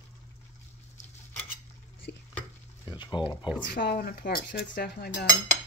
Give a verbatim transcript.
See? It's falling apart. It's falling apart, so it's definitely done.